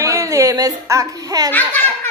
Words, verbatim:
Your name is Akhen.